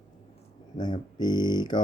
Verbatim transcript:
นะครับปีก็